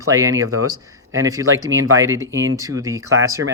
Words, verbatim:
play any of those. And if you'd like to be invited into the classroom